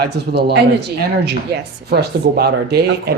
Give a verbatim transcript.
us with a lot energy. of energy yes, for yes. us to go about our day and